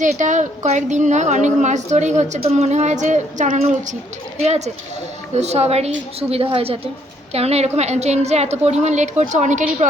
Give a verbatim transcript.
এটা কয়েকদিন নয়, অনেক মাস ধরেই হচ্ছে, তো মনে হয় যে জানানো উচিত, ঠিক আছে, তো সবারই সুবিধা হয় যাতে, কেননা এরকম ট্রেন যে এত পরিমাণ লেট করছে অনেকেরই